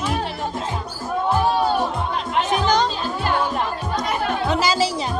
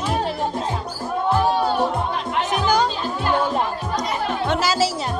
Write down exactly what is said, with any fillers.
Sino? O nanay niya?